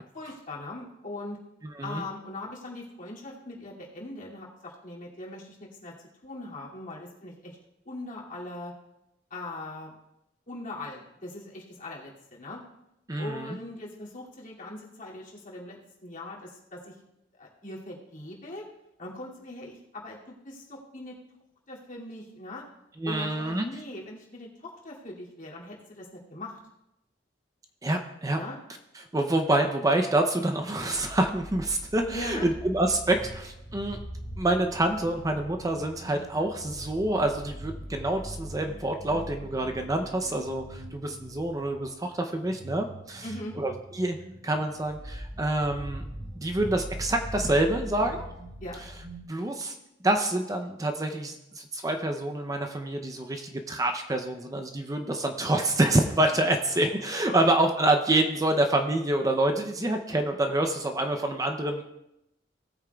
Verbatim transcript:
furchtbar, ne? Und, Mhm. ähm und da habe ich dann die Freundschaft mit ihr beendet und habe gesagt: „Ne, mit dir möchte ich nix mehr zu tun haben, weil das finde ich echt unter alle äh, unter all. Das ist echt das Allerletzte“, ne? Mhm. Und jetzt versucht sie die ganze Zeit jetzt schon seit dem letzten Jahr, dass dass ich, äh, ihr vergebe. Dann kommt sie mir: „Hey, ich aber du bist doch wie 'ne Tochter für mich“, ne? Und dann sage ich: Mhm. „Ne, wenn ich wie 'ne Tochter für dich wäre, dann hättest du das nicht gemacht.“ Ja, ja. Ne? Wo wobei wobei ich dazu dann auch noch sagen müsste, Ja. in dem Aspekt, hm, meine Tante und meine Mutter sind halt auch so also, die würden genau diesen selben Wortlaut, den du grade genannt hast, also: „Du bist 'n Sohn“ oder „Du bist Tochter für mich“, ne? Oder Mhm. „wir“, kann man sagen. Ähm, die würden das exakt dasselbe sagen. Ja. Bloß, das sind dann tatsächlich s so zwei Personen in meiner Familie, die so richtige Tratschpersonen sind. Also, die würden das dann trotz dessen weitererzählen, aber auch dann an jeden so in der Familie oder Leute, die sie halt kennen und dann hörst du's auf einmal von 'nem anderen